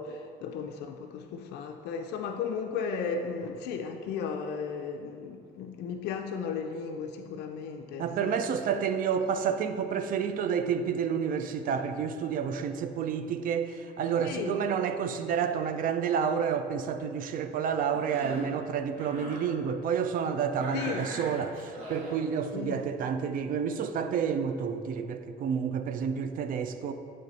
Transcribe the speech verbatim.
dopo mi sono un poco stufata. Insomma, comunque, sì, anch'io eh, mi piacciono le lingue sicuramente. Ma per me sono state il mio passatempo preferito dai tempi dell'università, perché io studiavo scienze politiche, allora sì. Siccome non è considerata una grande laurea, ho pensato di uscire con la laurea e almeno tre diplomi di lingue, poi io sono andata avanti sì. da sola, per cui ne ho studiate tante lingue, mi sono state molto utili, perché comunque per esempio il tedesco